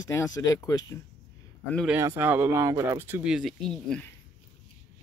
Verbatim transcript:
To answer that question. I knew the answer all along, but I was too busy eating.